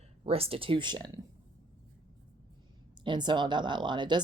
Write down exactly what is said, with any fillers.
restitution. And so on down that line, it doesn't